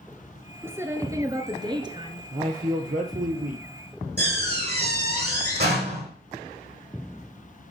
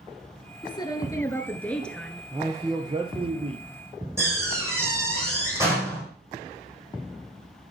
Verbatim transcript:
Who said anything about the daytime? I feel dreadfully weak.